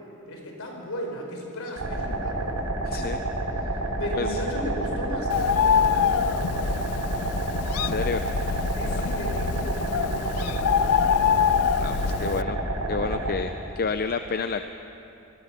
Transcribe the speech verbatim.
Es que tan buena que supera las películas. Sí. Pero pues... me gustó más. ¿En serio? Ah, pues qué bueno. Qué bueno que, que valió la pena la